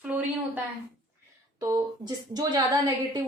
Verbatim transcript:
Fluorine होता है। तो जिस जो ज़्यादा नेगेटिव